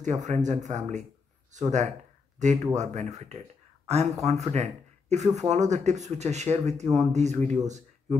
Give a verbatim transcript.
your friends and family so that they too are benefited. I am confident if you follow the tips which I share with you on these videos, you